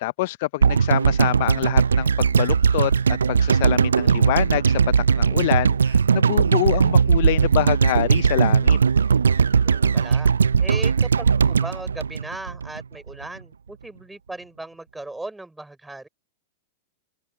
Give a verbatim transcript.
Tapos kapag nagsama-sama ang lahat ng pagbaluktot at pagsasalamin ng liwanag sa patak ng ulan, nabubuo ang makulay na bahaghari sa langit. Pala. Eh, kapag po ba gabi na at may ulan, posible pa rin bang magkaroon ng bahaghari?